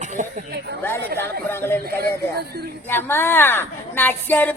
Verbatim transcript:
வேலைக்கு அனுப்புறாங்களேன்னு கிடையாது. ஏம்மா நான் சரி